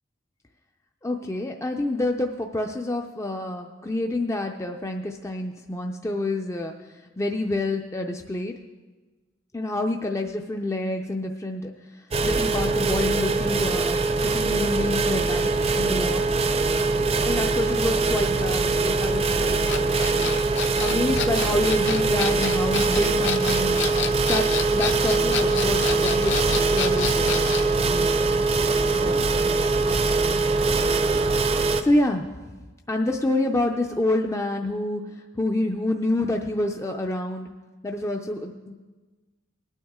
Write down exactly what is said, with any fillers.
Okay, I think the the p- process of uh, creating that uh, Frankenstein's monster was uh, very well uh, displayed, and how he collects different legs and different different parts of body from different uh, different human beings who have died in the war. And that process was quite uh, like I was amazed by how he was doing that and how he did some such that process of work uh, looks very interesting. So yeah, and the story about this old man who who he who knew that he was uh, around, that was also